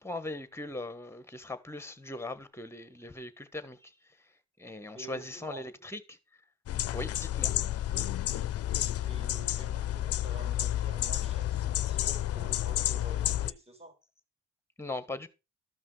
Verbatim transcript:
pour un véhicule euh, qui sera plus durable que les, les véhicules thermiques. Et en choisissant l'électrique, oui, dites-moi. Non, pas du